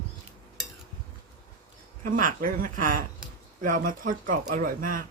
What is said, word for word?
ถ้าหมักแล้วนะคะเรามาทอดกรอบอร่อยมาก